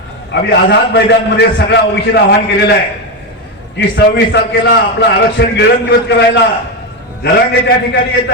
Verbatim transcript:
आम्ही आझाद मैदानमध्ये सगळ्या ओबीसीला आवाहन केलेलं आहे की सव्वीस तारखेला आपलं आरक्षण गिळंकृत करायला जरांगे त्या ठिकाणी येत